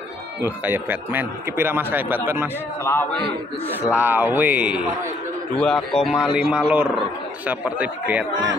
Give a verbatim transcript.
Uh, kayak Batman. Iki pira Mas kayak Batman Mas? Selawe. Selawe. dua koma lima lor seperti Batman.